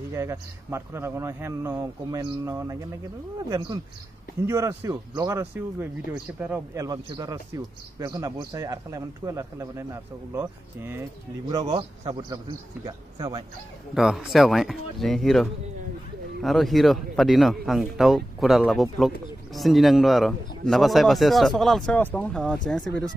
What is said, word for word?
Higa mat kuna nagono hen no komen no nagi nagi no gan kun hindi ora siu blogger siu video chapter album chapter siu gan kun nabo sai arkala man twelve arkala man na so lo e libura go sabut sabut tiga sa bai do sel bai je hero aro hero padino ang tau kural labo blog sinjinang do aro naba sai pase sokalal sewas dong chen se video